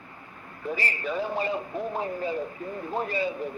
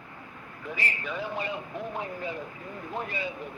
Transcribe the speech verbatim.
घरी जळमळ भूमंडळ सिंधुजळ